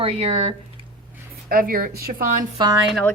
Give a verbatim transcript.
for your of your chiffon, fine. I'll